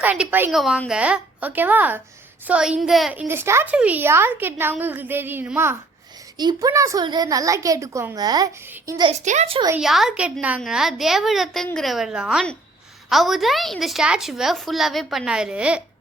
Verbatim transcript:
கண்டிப்பாக இங்கே வாங்க, ஓகேவா? ஸோ இந்த இந்த ஸ்டாச்சு யார் கேட்டாங்களுக்கு தெரியணுமா? இப்போ நான் சொல்கிறது நல்லா கேட்டுக்கோங்க. இந்த ஸ்டாச்சுவை யார் கேட்டினாங்கன்னா தேவதத்தங்கிறவர் தான். அவர் தான் இந்த ஸ்டாச்சுவை ஃபுல்லாகவே பண்ணார்.